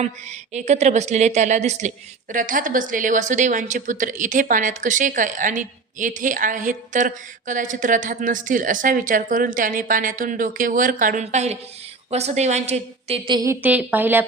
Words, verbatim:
एकत्र बसलेले त्याला दिसले. रथात बसलेले वसुदेवांचे पुत्र इथे पाण्यात कसे काय आणि येथे आहेत तर कदाचित रथात नसतील असा विचार करून त्याने पाण्यातून डोके वर काढून पाहिले. वसुदेवांचे तेथेही ते पाहिल्या